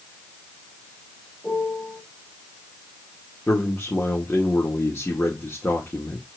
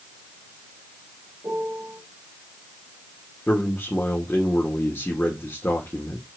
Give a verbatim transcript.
Thurm smiled inwardly as he read this document.